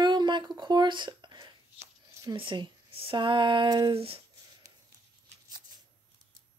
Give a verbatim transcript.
Michael Kors. Let me see. Size